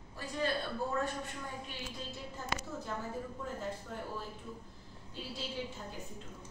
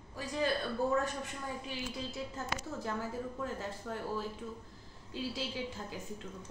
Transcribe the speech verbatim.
ওই যে বউরা সবসময় একটু ইরিটেটেড থাকে তো জামাইদের উপরে, দ্যাটস ওয়াই ও একটু ইরিটেটেড থাকে সিটুর উপরে।